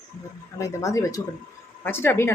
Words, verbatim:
நல்லா இந்த மாதிரி வச்சு விடணும். வச்சுட்டு அப்படியே